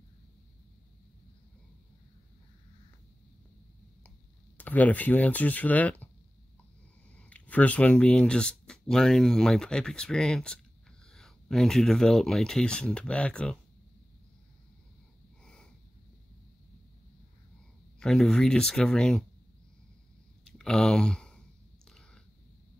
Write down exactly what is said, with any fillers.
I've got a few answers for that. First one being just learning my pipe experience, learning to develop my taste in tobacco, kind of rediscovering um,